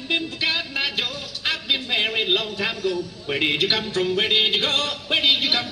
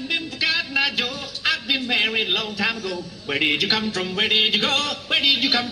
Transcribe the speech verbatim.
I've been married a long time ago. Where did you come from? Where did you go? Where did you come from?